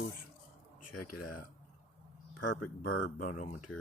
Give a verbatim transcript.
Check it out. Perfect bird bundle material.